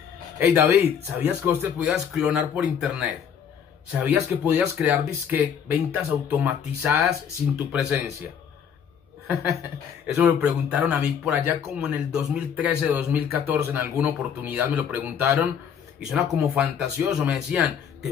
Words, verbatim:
Hey David, ¿sabías que vos te podías clonar por internet? ¿Sabías que podías crear disque ventas automatizadas sin tu presencia? Eso me lo preguntaron a mí por allá como en el dos mil trece, dos mil catorce, en alguna oportunidad me lo preguntaron y suena como fantasioso. Me decían,